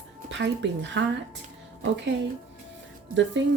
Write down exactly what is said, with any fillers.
piping hot, okay? The thing